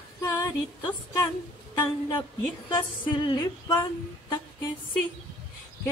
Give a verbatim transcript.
Pajaritos cantan, la vieja se levanta, que sí.